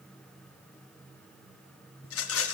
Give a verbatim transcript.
(no speech)